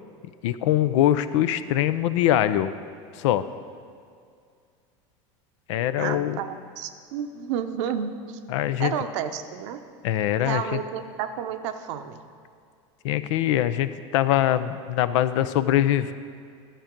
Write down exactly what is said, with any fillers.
e com um gosto extremo de alho, só. Era o... A gente... Era um teste, né? Era. Realmente tinha que estar com muita fome. Tinha que... A gente tava na base da sobreviv...